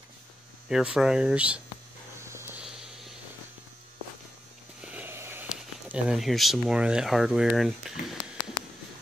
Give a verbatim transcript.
air fryers. And then here's some more of that hardware and